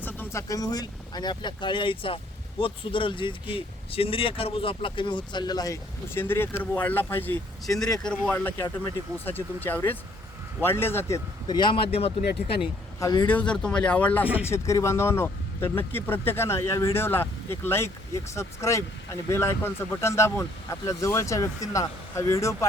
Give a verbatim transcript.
तुमचा कमी होईल आणि आपल्या काळ्या आईचा पोत सुधारेल. जे की सेंद्रिय कर्ब जो आपला कमी होत चाललेला आहे तो सेंद्रिय कर्ब वाढला पाहिजे. सेंद्रिय कर्ब वाढला की ऑटोमॅटिक ऊसाचे तुमचे ॲव्हरेज वाढले जातात. तर या माध्यमातून या ठिकाणी हा व्हिडिओ जर तुम्हाला आवडला असेल शेतकरी बांधवांनो तर नक्की प्रत्येकानं या व्हिडिओला एक लाईक, एक सबस्क्राईब आणि बेल आयकॉनचं बटन दाबून आपल्या जवळच्या व्यक्तींना हा व्हिडिओ